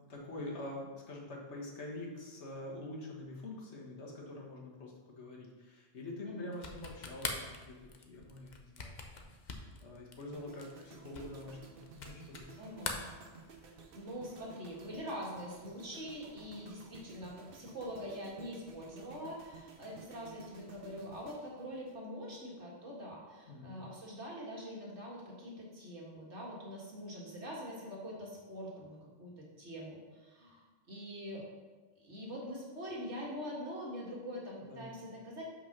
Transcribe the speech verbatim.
Такой, а, скажем так, поисковик с, э, улучшенными функциями, да, с которым можно просто поговорить? Или ты Ну прямо с ним общалась на какие-то темы, не знаю, а, использовала как психолога домашнего? Что ты Мгм. Ну, смотри, были разные случаи, и действительно, как психолога я не использовала, это сразу я тебе говорю. А вот как в роли помощника, то да, э, Мгм. обсуждали даже иногда вот какие-то темы. Да, вот у нас с мужем завязывается какой-то спор там на какую-то тему. И и вот мы спорим, я ему одно, он мне другое там Да. пытаемся доказать.